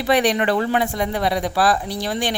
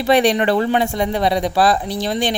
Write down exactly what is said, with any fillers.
கண்டிப்பாக இது என்னோடய உள்மனசுலேருந்து வர்றதுப்பா. நீங்கள் வந்து என்னை